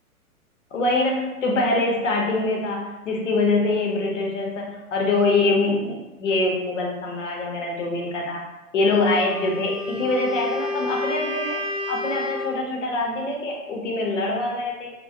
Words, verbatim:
वही ना, जो पहले स्टार्टिंग में था, जिसकी वजह से ये ब्रिटिशर्स और जो ये ये मुगल साम्राज्य वगैरह जो भी इनका था, ये लोग आए जो थे, इसी वजह से आए थे ना। सब अपने अपने अपने अपना छोटा छोटा राज्य लेके उसी में लड़ वड़ रहे थे।